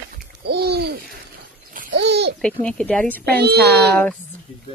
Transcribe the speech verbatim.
Picnic at Daddy's friend's house.